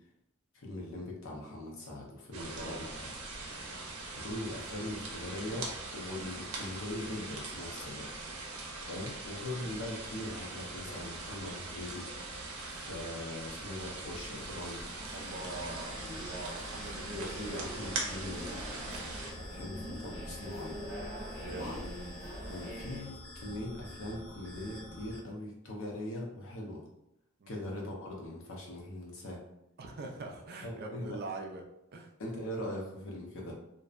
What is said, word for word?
فيلم الليمبي بتاع محمد سعد، وفيلم الرعب دي من الأفلام الشهرية والكوميدية جدا في مصر. تمام، وغير بقى كتير مثلا محمد هنيدي في اسمه ده في وش الإجرام، في أحمد حلمي في مطب صناعي. في كمية أفلام كوميدية كتير أوي تجارية وحلوة كده. رضا برضه مينفعش إن احنا ننساه. يا ابن اللعيبة. انت ايه رأيك في فيلم كده؟